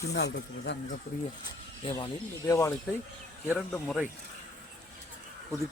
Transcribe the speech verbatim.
பின்னால் இருக்கிறது தான் மிகப்பெரிய தேவாலயம். இந்த தேவாலயத்தை இரண்டு முறை புதுப்பித்தார்.